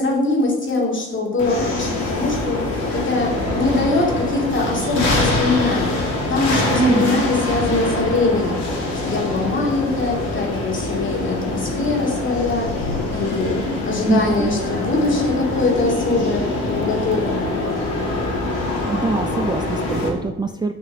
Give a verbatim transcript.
сравнимо с тем, что было раньше, потому что это не дает каких-то особых воспоминаний. Там воспоминания связаны со временем. Я была маленькая, какая-то семейная атмосфера своя, и ожидание, что будущее какое-то особое. Да, согласна с тобой. Эту атмосферу